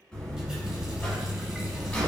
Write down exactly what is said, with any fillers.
(no speech)